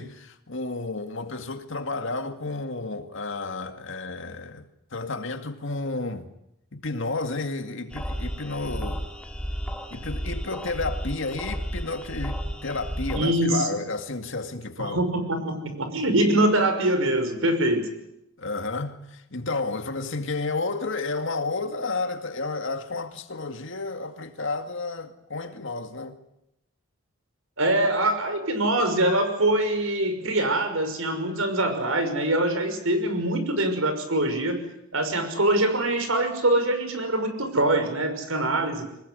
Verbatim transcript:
um, uma pessoa que trabalhava com ah, é, tratamento com hipnose, né? Hip, hipno, hip, hipoterapia, hipnoterapia, né? Sei lá, assim, se é assim que fala. Hipnoterapia mesmo, perfeito. Uhum. Então, eu falei assim, que é, outra, é uma outra área, eu acho que é uma psicologia aplicada com hipnose, né? É, a, a hipnose, ela foi criada, assim, há muitos anos atrás, né? E ela já esteve muito dentro da psicologia. Assim, a psicologia, quando a gente fala de psicologia, a gente lembra muito do Freud, né? Psicanálise.